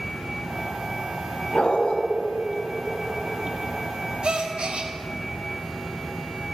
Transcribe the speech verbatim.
(no speech)